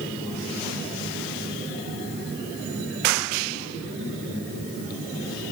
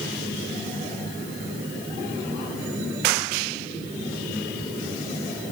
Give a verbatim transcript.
(no speech)